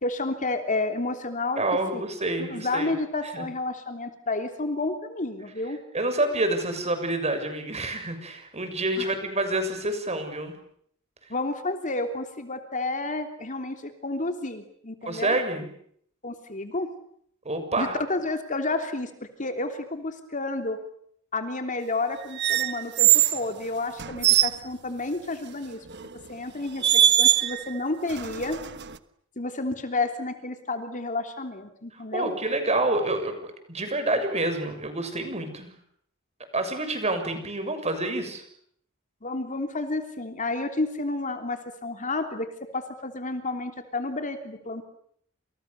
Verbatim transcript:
que eu chamo que é, é emocional. Oh, gostei, usar gostei. meditação e relaxamento para isso é um bom caminho, viu? Eu não sabia dessa sua habilidade, amiga. Um dia a gente vai ter que fazer essa sessão, viu? Vamos fazer, eu consigo até realmente conduzir, entendeu? Consegue? Consigo. Opa! De tantas vezes que eu já fiz, porque eu fico buscando a minha melhora como ser humano o tempo todo, e eu acho que a meditação também te ajuda nisso, porque você entra em reflexões que você não teria se você não tivesse naquele estado de relaxamento, entendeu? Oh, que legal, eu, eu, de verdade mesmo, eu gostei muito. Assim que eu tiver um tempinho, vamos fazer isso? Vamos, vamos fazer sim. Aí eu te ensino uma, uma sessão rápida que você possa fazer eventualmente até no break do plantão.